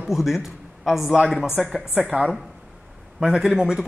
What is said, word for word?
por dentro, as lágrimas seca, secaram, mas naquele momento